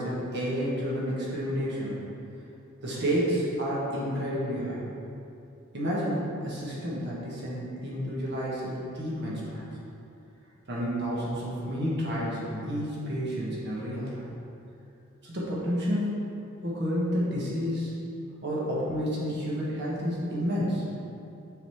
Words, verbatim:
in A I driven experimentation, the stakes are incredibly high. Imagine a system that is an individualized treatment plans, running thousands of mini trials on each patient in a real time. So the potential for curing the disease or optimizing human health is immense.